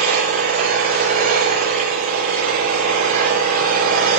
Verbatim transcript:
(no speech)